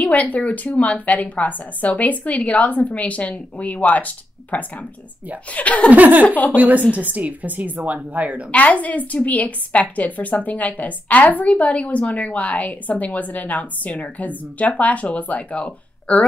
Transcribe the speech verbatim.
We went through a two-month vetting process. So basically, to get all this information, we watched press conferences. Yeah. So, we listened to Steve because he's the one who hired him. As is to be expected for something like this, everybody was wondering why something wasn't announced sooner because mm-hmm. Jeff Blashill was like, oh,